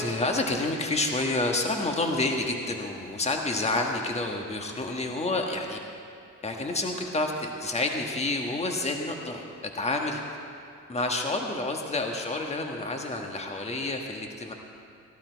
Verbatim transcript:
آآ عايز أكلّمِك فيه شوية، الصراحة الموضوع مضايقني جدًا وساعات بيزعّلني كده وبيخنقني، وهو يعني يعني كان نِفْسي ممكن تعرف ت تساعدني فيه، وهو إزاي إن أنا أقدر أتعامل مع الشعور بالعُزلة أو الشعور إن أنا منعزل عن اللي حواليّا في الاجتماع